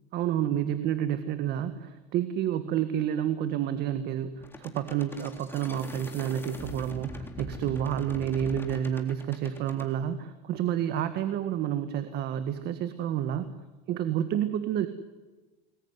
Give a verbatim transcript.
అవునవును. మీరు చెప్పినట్టు డెఫినిట్‌గా టీకి ఒక్కళ్ళకి ఎళ్ళడం కొంచెం మంచిగా అనిపియదు. సో, పక్కన నుంచి ఆ పక్కన మా ఫ్రెండ్స్‌ని అందరిని తీసుకపోవడము, నెక్స్ట్ వాళ్ళు నేను ఏమేమి చదివినా డిస్కస్ చేసుకోవడం వల్ల కొంచెం అది ఆ టైంలో గూడా మనము చ ఆహ్, డిస్కస్ చేసుకోవడం వల్ల ఇంకా గుర్తుండిపోతుందది.